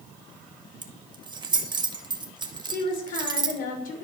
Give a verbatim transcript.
He was kind enough to